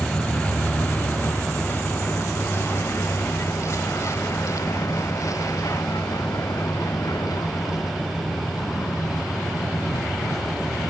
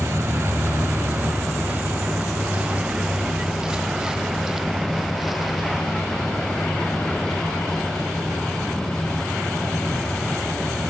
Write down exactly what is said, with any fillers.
(no speech)